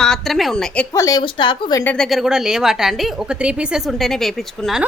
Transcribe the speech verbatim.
మాత్రమే ఉన్నాయి, ఎక్కువ లేవు స్టాకు. వెండర్ దగ్గర కూడా లేవాట అండి. ఒక త్రీ పీసెస్ ఉంటేనే వేయించుకున్నాను.